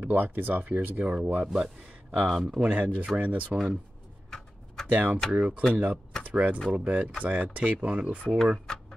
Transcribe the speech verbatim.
blocked these off years ago or what, but um, went ahead and just ran this one down through, cleaned up the threads a little bit because I had tape on it before.